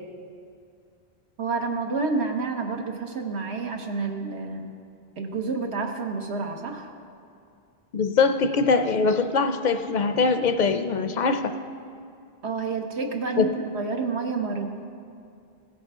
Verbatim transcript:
هو انا موضوع النعناع انا برضو فشل معايا عشان ال- الجذور بتعفن بسرعة، صح؟ بالظبط كده، يعني ما بتطلعش. طيب ما هتعمل ايه؟ طيب أنا مش عارفه. اه، هي التريك بقى ان انت بس تغيري المية مرة.